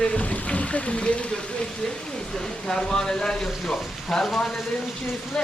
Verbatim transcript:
Dikkat edin, götürmek istedim mi? Pervaneler yapıyor. Pervanelerin içerisinde